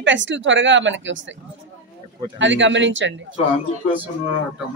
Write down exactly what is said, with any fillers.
పెస్టులు త్వరగా మనకి వస్తాయి, అది గమనించండి.